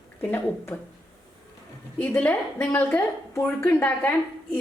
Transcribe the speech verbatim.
പിന്നെ ഉപ്പ്. ഇതിൽ നിങ്ങൾക്ക് പുഴുക്കുണ്ടാക്കാൻ